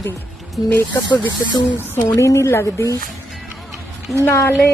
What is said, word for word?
makeup ਵਿੱਚ ਤੂੰ ਸੋਹਣੀ ਨਹੀਂ ਲੱਗਦੀ, ਨਾਲੇ